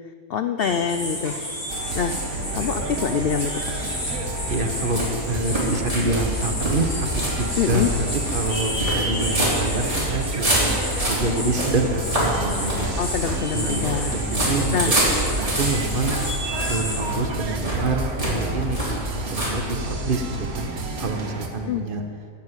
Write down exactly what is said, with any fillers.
konten gitu. Nah, kamu aktif nggak di bidang itu? Iya, kalau uh, bisa dibilang aktif, aktif juga. Mm-hmm. Tapi kalau dari bidang saya juga jadi sedang. Oh, sedang-sedang aja. Nah, aku memang harus benar-benar ini seperti publis gitu. Kalau misalkan punya